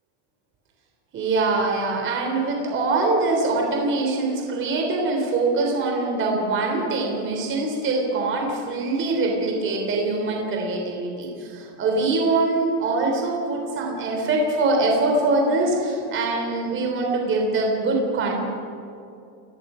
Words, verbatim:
Yeah, yeah. And with all this automations, creator will focus on the one thing machines still can't fully replicate the human creativity. Uh, we want also put some effort for effort for this, and we want to give the good content